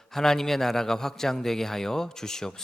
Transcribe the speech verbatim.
하나님의 나라가 확장되게 하여 주시옵소서.